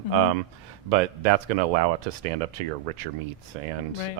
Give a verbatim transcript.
Mm-hmm. um, but that's going to allow it to stand up to your richer meats and right.